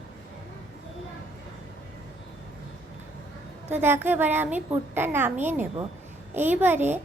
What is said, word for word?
তো দেখো এবারে আমি পুরটা নামিয়ে নেব। এইবারে